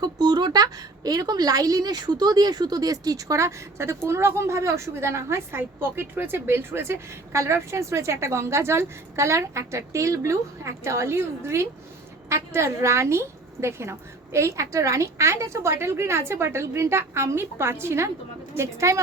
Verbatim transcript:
পুরোটা এরকম লাইলিনের সুতো দিয়ে সুতো দিয়ে স্টিচ করা, যাতে কোনো রকমভাবে অসুবিধা না হয়। সাইড পকেট রয়েছে, বেল্ট রয়েছে, কালার অপশানস রয়েছে একটা গঙ্গা জল কালার, একটা টেল ব্লু, একটা অলিভ গ্রিন, একটা রানি, দেখে নাও এই একটা রানি অ্যান্ড একটা বাটল গ্রিন আছে। বাটল গ্রিনটা আমি পাচ্ছি না, নেক্সট টাইম